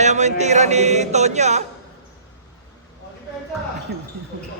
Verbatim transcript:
Kaya mo yung tira ni Tonyo, ha?